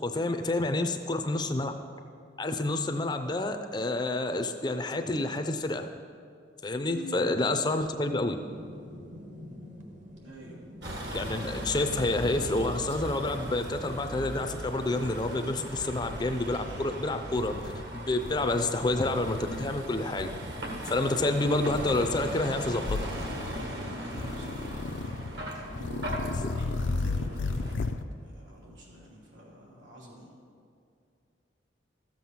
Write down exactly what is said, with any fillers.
هو فاهم فاهم يعني ايه يمسك الكوره في نص الملعب، عارف ان نص الملعب ده آه يعني حياه ال- حياه الفرقه، فاهمني؟ فلا الصراحه متفائل بيه قوي. يعني شايف هي هيفرق. هو الصراحه لو بيلعب تلاتة اربعة تلاتة ده على فكره برضه جامد، اللي هو بيمسك نص الملعب جامد، بيلعب كوره بيلعب كوره بي- بيلعب على الاستحواذ، هيلعب على المرتدات، هيعمل كل حاجه. فانا متفائل بيه برضه، حتى لو الفرقه كده هيعرف يظبطها.